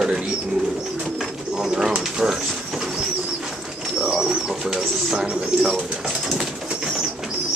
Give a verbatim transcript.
started eating on their own first. So hopefully that's a sign of intelligence.